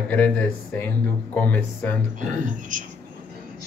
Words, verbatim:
Agradecendo, começando